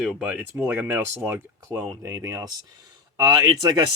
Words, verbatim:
too, but it's more like a Metal Slug clone than anything else. Uh, it's like a